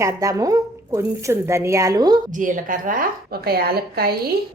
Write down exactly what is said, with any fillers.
చేద్దాము. కొంచెం ధనియాలు, జీలకర్ర, ఒక యాలక్కాయ,